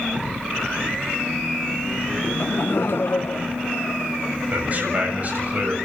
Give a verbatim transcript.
And Mister Magnus declared